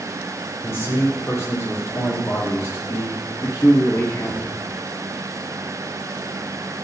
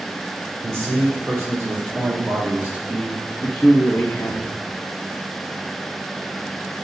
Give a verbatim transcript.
and seeing persons with torn bodies to be peculiarly handicapped.